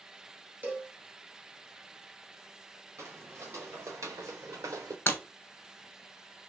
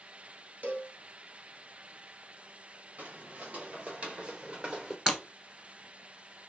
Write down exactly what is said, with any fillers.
(no speech)